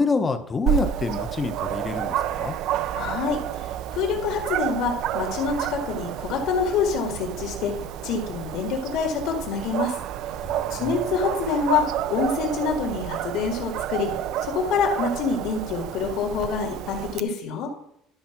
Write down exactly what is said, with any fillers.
これらはどうやって町に取り入れるんですか？はい、風力発電は町の近くに小型の風車を設置して地域の電力会社とつなげます。地熱発電は温泉地などに発電所を作り、そこから町に電気を送る方法が一般的ですよ。